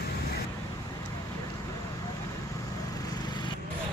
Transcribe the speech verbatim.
(no speech)